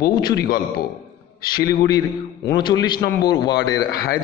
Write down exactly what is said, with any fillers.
পৌচুরি গল্প শিলিগুড়ির উনচল্লিশ নম্বর ওয়ার্ডের হায়দ্রাবাদ